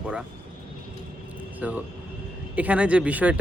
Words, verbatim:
পড়া। তো এখানে যে বিষয়টা